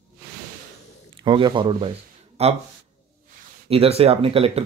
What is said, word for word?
हो गया forward bias. अब इधर से आपने कलेक्टर